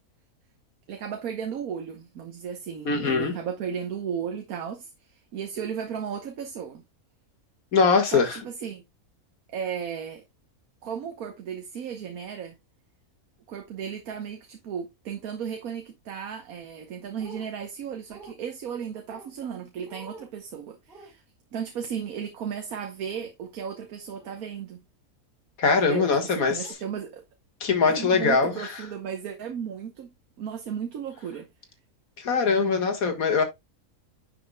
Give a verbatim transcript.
ele acaba perdendo o olho, vamos dizer assim. Uhum. Ele acaba perdendo o olho e tal. E esse olho vai pra uma outra pessoa. Nossa! Então, tipo assim, é, como o corpo dele se regenera, o corpo dele tá meio que, tipo, tentando reconectar, é, tentando regenerar esse olho. Só que esse olho ainda tá funcionando, porque ele tá em outra pessoa. Então, tipo assim, ele começa a ver o que a outra pessoa tá vendo. Caramba, Entendeu? nossa, mas Começa a ter umas... que É mote muito legal. profunda, mas é muito... Nossa, é muito loucura. Caramba, nossa, mas eu